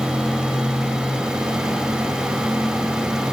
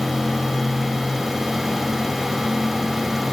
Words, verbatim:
(no speech)